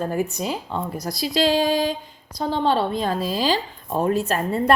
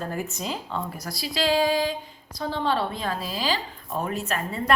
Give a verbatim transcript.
그치? 어, 그래서 시제 서너말 어휘와는 어울리지 않는다.